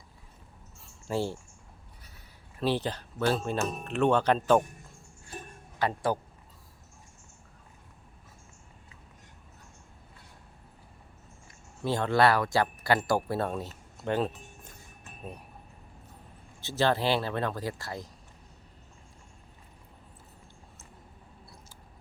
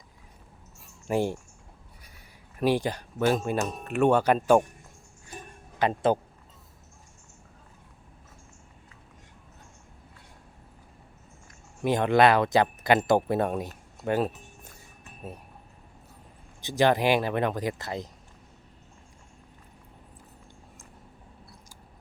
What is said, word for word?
นี่นี่จะเบิ้งพี่น้องลัวกันตกกันตกมีหอดลาวจับกันตกพี่น้องนี่เบิ้งนี่ชุดยอดแห้งนะพี่น้องประเทศไทย